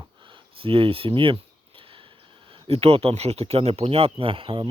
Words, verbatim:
цієї сім'ї. І то там щось таке непонятне.